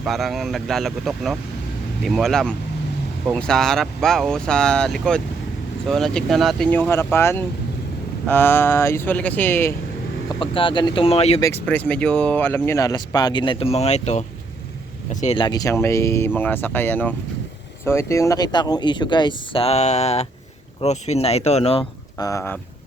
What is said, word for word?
Parang naglalagotok, no? Hindi mo alam kung sa harap ba o sa likod. So na-check na natin yung harapan. uh, Usually kasi kapag ka ganitong mga U V Express, medyo alam nyo na, laspagin na itong mga ito. Kasi lagi siyang may mga sakay, ano. So ito yung nakita kong issue guys sa crosswind na ito, no. uh,